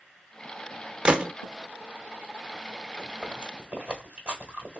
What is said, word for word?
(no speech)